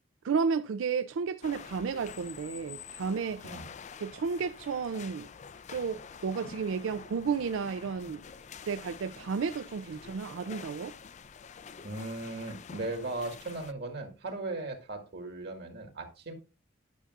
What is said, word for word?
그러면 그게 청계천에 밤에 갈 건데 밤에 그 청계천 또 너가 지금 얘기한 고궁이나 이런 데 갈 때 밤에도 좀 괜찮아? 아름다워? 음, 내가 추천하는 거는 하루에 다 돌려면은 아침